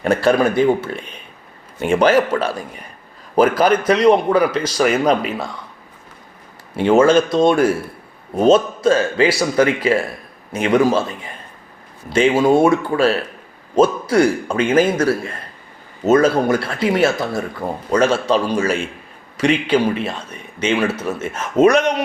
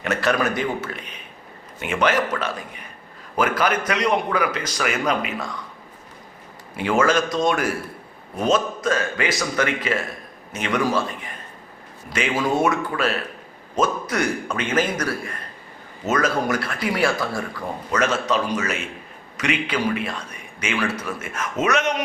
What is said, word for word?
எனக்கு கருமனை தேவ பிள்ளை, நீங்கள் பயப்படாதீங்க. ஒரு காரியம் தெளிவாக கூட நான் பேசுகிறேன். என்ன அப்படின்னா, நீங்கள் உலகத்தோடு ஒத்த வேஷம் தரிக்க நீங்கள் விரும்பாதீங்க. தேவனோடு கூட ஒத்து அப்படி இணைந்துருங்க. உலகம் உங்களுக்கு அடிமையாக தாங்க இருக்கும். உலகத்தால் உங்களை பிரிக்க முடியாது தேவனிடத்திலிருந்து. உலகம்